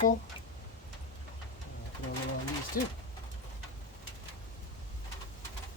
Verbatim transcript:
full. I'll put a little on these too.